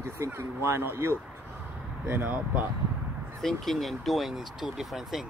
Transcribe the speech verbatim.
You're thinking, why not you? You know, but thinking and doing is two different things.